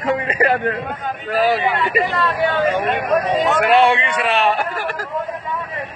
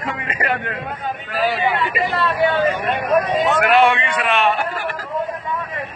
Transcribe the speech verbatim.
सरा होगी सरा।